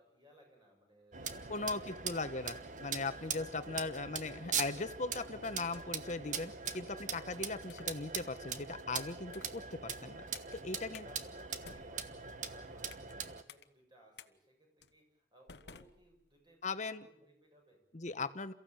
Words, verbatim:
কোনো কিছু লাগবে না। মানে আপনি জাস্ট আপনার মানে অ্যাড্রেস বলতে আপনি আপনার নাম পরিচয় দিবেন, কিন্তু আপনি টাকা দিলে আপনি সেটা নিতে পারছেন, যেটা আগে কিন্তু করতে পারতেন না। তো এইটা কিন্তু পাবেন। জি, আপনার